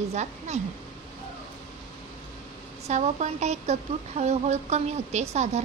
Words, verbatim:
जात नाही. सहावा पॉईंट आहे कप्यूट हळूहळू कमी होते. साधारण